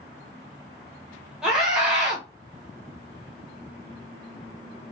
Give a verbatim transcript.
(no speech)